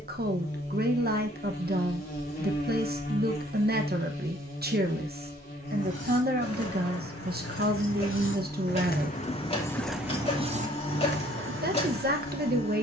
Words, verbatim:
cold, grey light of dawn, the place looked unutterably cheerless, and the thunder of the guns was causing the windows to rattle. "That's exactly the way